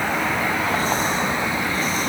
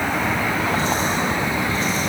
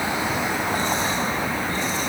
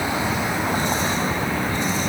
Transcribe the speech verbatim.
(no speech)